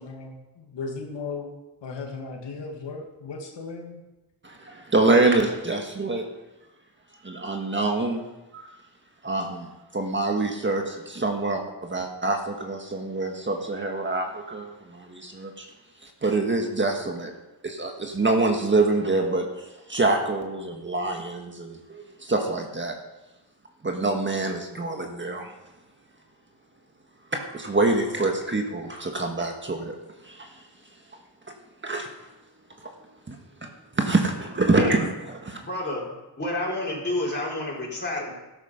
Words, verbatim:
Um, Does he know or have an idea of what, what's the land? The land is desolate and unknown. Um, from my research, it's somewhere of Africa, somewhere sub-Saharan Africa, from my research. But it is desolate. It's, uh, it's no one's living there but jackals and lions and stuff like that. But no man is dwelling there. It's waiting for its people to come back to it. Brother, what I want to do is I want to retract